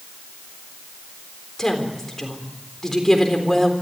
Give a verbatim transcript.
Tell me, Mister John, did you give it him well?